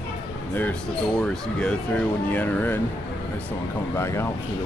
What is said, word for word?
There's the doors you go through when you enter in. There's someone coming back out through the